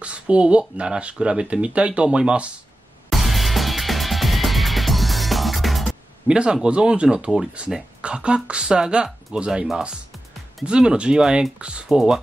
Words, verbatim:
エックスフォー を鳴らし比べてみたいと思います。皆さんご存知の通りですね、価格差がございます。ズームの ジーワンエックスフォー は